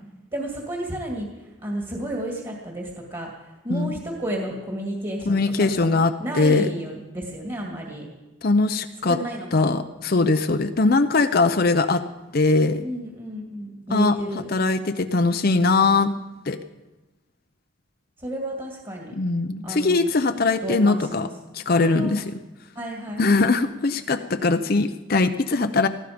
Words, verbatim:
でもそこにさらにあのすごい美味しかったですとか、もう一声のコミュニケーションコミュニケーションがあってないですよね、あんまり。楽しかった。そうですそうです。何回かそれがあって、うんうんうん、あ、働いてて楽しいなって。それは確かに、うん、次いつ働いてんのとか聞かれるんですよ。はいはい美味しかったから次いつ働